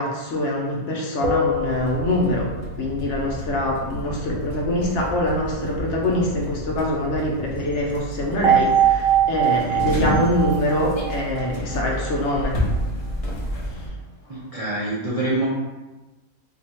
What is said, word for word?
ragazzo è ogni persona un, un numero, quindi la nostra, il nostro protagonista o la nostra protagonista, in questo caso magari preferirei fosse una lei, eh, vediamo un numero eh, che sarà il suo nome. Ok, dovremmo